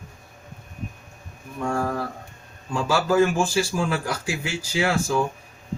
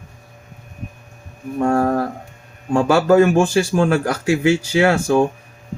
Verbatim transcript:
ma mababaw yung boses mo, nag-activate siya. So